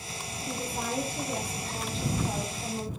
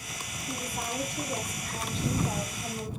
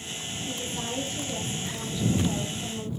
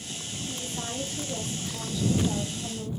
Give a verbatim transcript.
He decided to risk crashing both the most